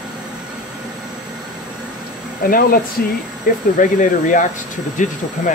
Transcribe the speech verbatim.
And now let's see if the regulator reacts to the digital command.